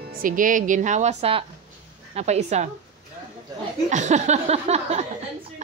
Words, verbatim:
Sige, ginhawa sa... Napay isa.